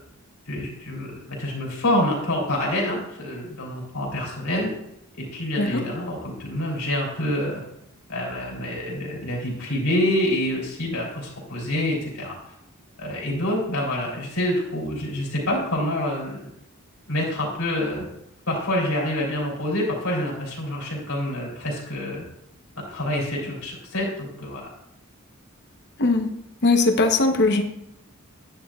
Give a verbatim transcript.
je, je, je me forme un peu en parallèle, hein, dans mon entraînement personnel, et puis bien mmh. évidemment, comme tout le monde, j'ai un peu bah, la vie privée et aussi bah, pour se reposer, et cetera. Euh, et donc, bah, voilà, j'essaie je ne sais pas comment euh, mettre un peu. Euh, parfois, j'y arrive à bien me reposer, parfois, j'ai l'impression que j'enchaîne comme euh, presque un travail sept jours sur sept, donc euh, voilà. Mmh. Oui, c'est pas simple. Je...